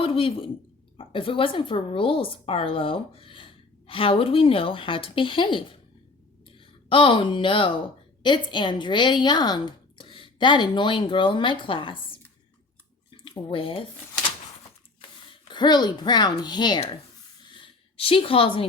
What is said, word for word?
would we, if it wasn't for rules, Arlo, how would we know how to behave? Oh no, it's Andrea Young, that annoying girl in my class with curly brown hair. She calls me